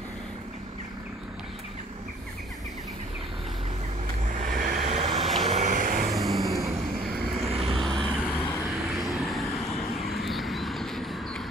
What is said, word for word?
(no speech)